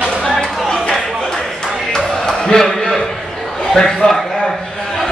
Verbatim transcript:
Yeah, yeah. Thanks a lot, guys.